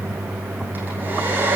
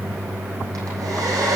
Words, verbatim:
(no speech)